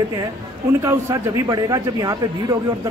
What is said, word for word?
देते हैं, उनका उत्साह जब ही बढ़ेगा जब यहाँ पे भीड़ होगी और